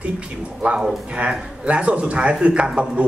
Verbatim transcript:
ที่ผิวของเรานะฮะและส่วนสุดท้ายคือการบำรุง